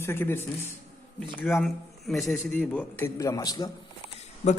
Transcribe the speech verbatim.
sökebilirsiniz. Biz güven meselesi değil bu. Tedbir amaçlı.